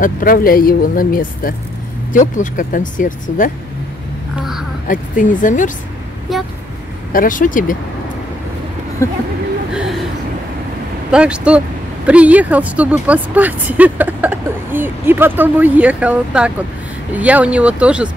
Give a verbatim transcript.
Отправляй его на место. Теплушка там сердцу, да? Ага. А ты не замерз? Нет. Хорошо тебе? Так что приехал, чтобы поспать, и, и потом уехал. Вот так вот. Я у него тоже